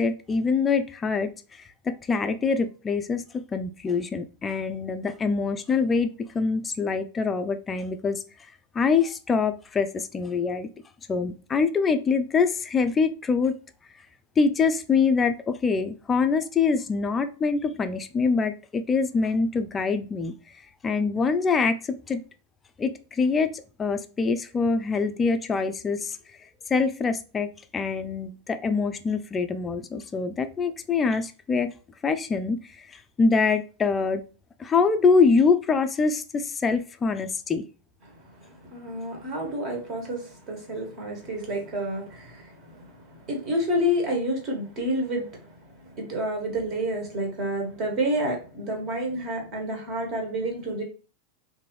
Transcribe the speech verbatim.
it, even though it hurts, the clarity replaces the confusion and the emotional weight becomes lighter over time because I stopped resisting reality. So ultimately, this heavy truth teaches me that okay, honesty is not meant to punish me, but it is meant to guide me. And once I accept it, it creates a space for healthier choices, self respect, and the emotional freedom also. So that makes me ask you a question that uh, how do you process the self honesty? Uh, how do I process the self honesty? Is like uh, it usually I used to deal with it uh, with the layers, like uh, the way I, the mind ha- and the heart are willing to